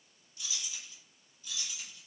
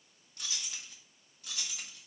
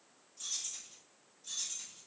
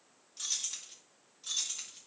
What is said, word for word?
(no speech)